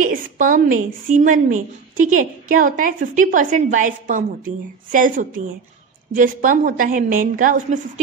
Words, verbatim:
Sperm में, semen में, ठीक है, क्या होता है, फिफ्टी परसेंट वाई स्पर्म होती हैं, सेल्स होती हैं। जो स्पर्म होता है मेन का, उसमें फिफ्टी